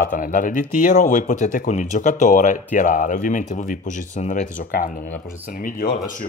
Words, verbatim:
nell'area di tiro, voi potete con il giocatore tirare. Ovviamente voi vi posizionerete giocando nella posizione migliore. Adesso io